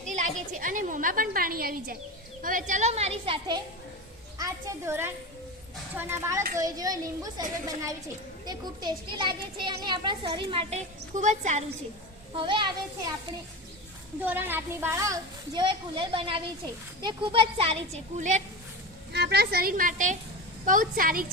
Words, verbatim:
Tasty લાગે છે અને મોંમાં પણ પાણી આવી જાય. હવે ચલો મારી સાથે. આ છે ધોરણ છ ના બાળકોએ જેઓ લીંબુ શરબત બનાવ્યું છે. તે ખૂબ ટેસ્ટી લાગે છે અને આપણા શરીર માટે ખૂબ જ સારું છે. હવે આવે છે આપણે ધોરણ આઠ ની બાળક જેઓએ કુલેર બનાવી છે. તે ખૂબ જ સારી છે. કુલેર આપણા શરીર માટે બહુ જ સારી છે.